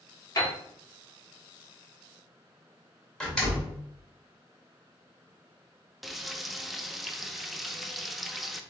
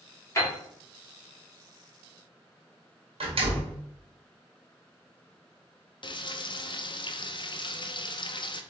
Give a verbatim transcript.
(no speech)